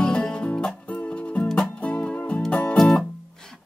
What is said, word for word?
(no speech)